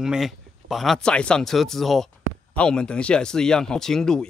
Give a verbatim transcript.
妹把它载上车之后，啊，我们等一下也是一样，清录影。